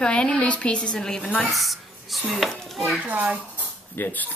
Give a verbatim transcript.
Try any loose pieces and leave a nice smooth ball. Dry. Yeah, just